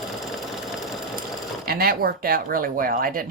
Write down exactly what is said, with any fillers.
And that worked out really well. I didn't